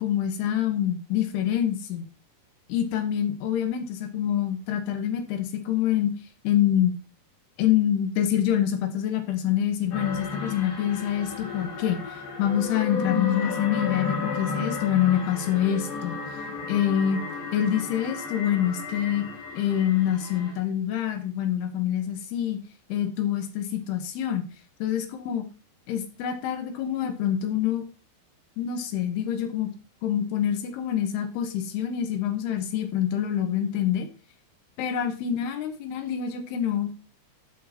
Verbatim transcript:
como esa mm, diferencia. Y también, obviamente, o sea, como tratar de meterse como en, en, en decir yo en los zapatos de la persona y decir, bueno, si esta persona piensa esto, ¿por qué? Vamos a adentrarnos más en ella, de por qué dice esto, bueno, le pasó esto. Eh, él dice esto, bueno, es que eh, nació en tal lugar, bueno, la familia es así, eh, tuvo esta situación. Entonces, como es tratar de como de pronto uno no sé, digo yo como, como ponerse como en esa posición y decir, vamos a ver si de pronto lo logro entender, pero al final, al final digo yo que no,